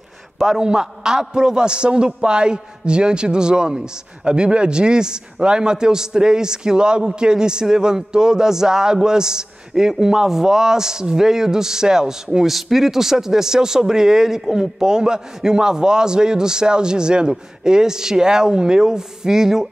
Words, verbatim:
para uma aprovação do Pai diante dos homens. A Bíblia diz lá em Mateus três que logo que ele se levantou das águas, uma voz veio dos céus, o Espírito Santo desceu sobre ele como pomba e uma voz veio dos céus dizendo: este é o meu Filho